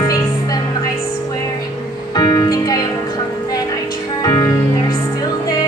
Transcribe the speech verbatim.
face them, I swear. Think I overcome, then I turn, they're still there.